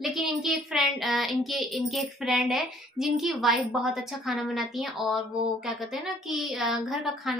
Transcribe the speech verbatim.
लेकिन इनकी एक फ्रेंड इनके इनके एक फ्रेंड है जिनकी वाइफ बहुत अच्छा खाना बनाती है और वो क्या कहते हैं ना कि घर का खाना